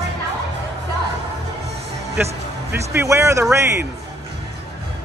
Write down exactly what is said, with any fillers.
Just, just beware of the rain.